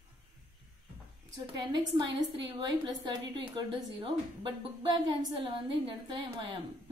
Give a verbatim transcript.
So ten x minus three y plus thirty-two equal to zero. But book back answer la வந்து இந்த இடத்துல